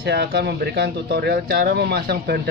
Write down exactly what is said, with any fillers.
Saya akan memberikan tutorial cara memasang ban